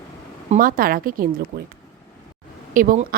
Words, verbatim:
মা তারাকে কেন্দ্র করে। এবং